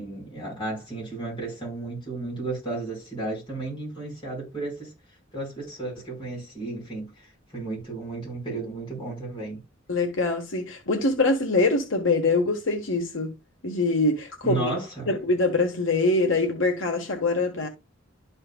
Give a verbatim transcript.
Assim, eu tive uma impressão muito, muito gostosa da cidade, também influenciada por esses, pelas pessoas que eu conheci, enfim, foi muito, muito, um período muito bom também. Legal, sim. Muitos brasileiros também, né? Eu gostei disso. De comer Nossa, comida brasileira, ir no mercado achar Guaraná.